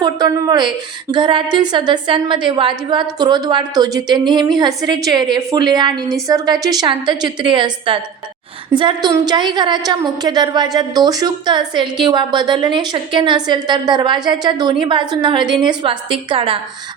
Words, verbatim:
फोटोंमुळे घरातील सदस्यांमध्ये वादविवाद, क्रोध वाढतो, जिथे नेहमी हसरे चेहरे, फुले आणि निसर्गाची शांत चित्रे असतात. जर तुमच्याही घराच्या मुख्य दरवाजात दोषयुक्त असेल किंवा बदलणे शक्य नसेल तर दरवाजाच्या दोन्ही बाजूंना हळदीने स्वास्तिक काढा